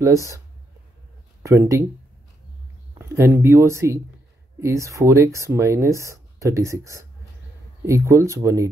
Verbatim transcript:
plus twenty, and B O C is four x minus thirty-six equals one hundred eighty.